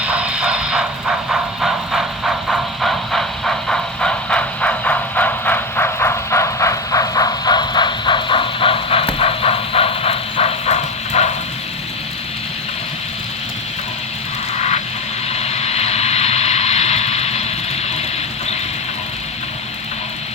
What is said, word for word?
(no speech)